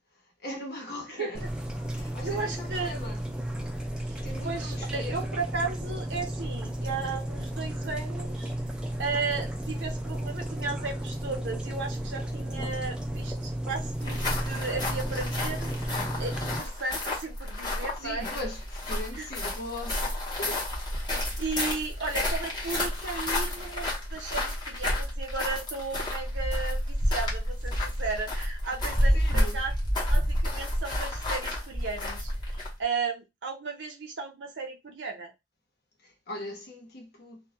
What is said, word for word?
Eu numa qualquer. Eu acho que depois, eu por acaso, é assim, há uns dois anos uh, tive esse problema, tinha as apps todas, eu acho que já tinha visto quase tudo que havia para ver, é interessante, assim por dizer. Sim, pois, foi impossível. E olha, aquela cura caiu deixei de crianças e agora estou mega viciada, vou ser sincera. Há dois anos para cá, basicamente são as séries coreanas. Uh, alguma vez viste alguma série coreana? Olha, assim, tipo,